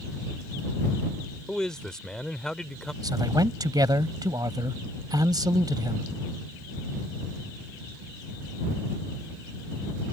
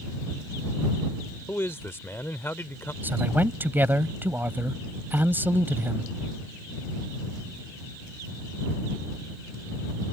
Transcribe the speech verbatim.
Who is this man, and how did he come? So they went together to Arthur and saluted him.